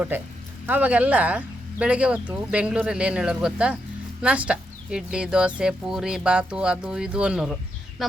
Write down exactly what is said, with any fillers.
ಕೊಟ್ಟೆ. ಆವಾಗೆಲ್ಲ ಬೆಳಗ್ಗೆ ಹೊತ್ತು ಬೆಂಗಳೂರಲ್ಲಿ ಏನು ಹೇಳೋರು ಗೊತ್ತಾ, ನಾಷ್ಟ ಇಡ್ಲಿ ದೋಸೆ ಪೂರಿ ಬಾತು ಅದು ಇದು ಅನ್ನೋರು. ನಮ್ಮ